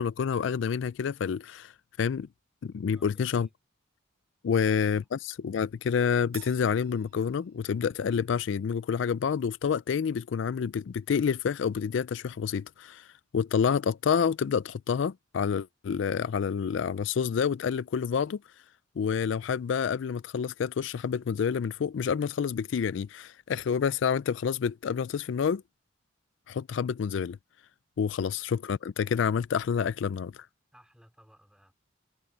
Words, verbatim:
كلها واخده منها كده فال فاهم، بيبقوا الاتنين شبه. وبس، وبعد كده بتنزل عليهم بالمكرونه وتبدا تقلب بقى عشان يدمجوا كل حاجه ببعض. وفي طبق تاني بتكون عامل بت- بتقلي الفراخ او بتديها تشويحه بسيطه، وتطلعها تقطعها وتبدا تحطها على ال على ال على الصوص ده وتقلب كله في بعضه. ولو حابب بقى قبل ما تخلص كده ترش حبه موتزاريلا من فوق، مش قبل ما تخلص بكتير يعني، اخر ربع ساعه وانت خلاص بت... قبل ما تطفي النار، حط حبه موتزاريلا وخلاص. شكرا، انت كده عملت احلى اكله النهارده. احلى طبق بقى.